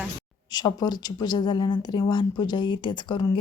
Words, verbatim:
शॉपवरची पूजा झाल्यानंतर वाहन पूजा इथेच करून घेतली.